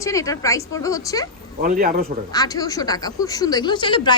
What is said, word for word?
পাচ্ছেন। এটার প্রাইস পড়বে হচ্ছে অনলি আঠারোশো টাকা। আঠারোশো টাকা, খুব সুন্দর। এগুলো চাইলে